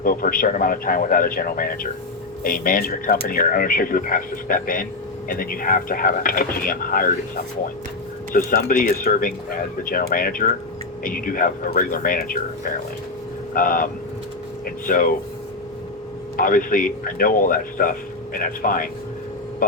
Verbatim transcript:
go for a certain amount of time without a general manager. A management company or ownership group has to step in, and then you have to have a, a G M hired at some point. So somebody is serving as the general manager, and you do have a regular manager, apparently. Um, and so, obviously, I know all that stuff, and that's fine.